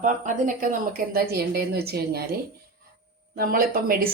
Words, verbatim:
അപ്പം അതിനൊക്കെ നമുക്ക് എന്താ ചെയ്യേണ്ടതെന്ന് വെച്ച് കഴിഞ്ഞാൽ നമ്മളിപ്പം മെഡിസിൻ